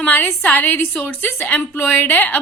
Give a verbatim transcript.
हमारे सारे resources employed है।